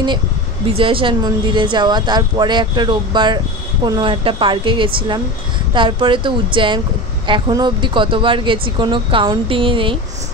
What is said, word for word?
বিজয়সান মন্দিরে যাওয়া, তারপরে একটা রোববার কোনো একটা পার্কে গেছিলাম, তারপরে তো উজ্জয়ন এখনও অবধি কতবার গেছি কোনো কাউন্টিংই নেই।